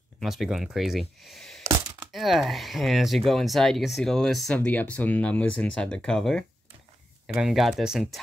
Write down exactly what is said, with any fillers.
It must be going crazy. Uh, and as you go inside, you can see the list of the episode numbers inside the cover. If I haven't got this entire